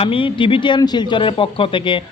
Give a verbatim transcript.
আমি টিবিটিয়ান শিলচরের পক্ষ থেকে